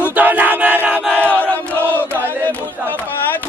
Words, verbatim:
तो नाम है राम और हम लोग आले मुस्तफा।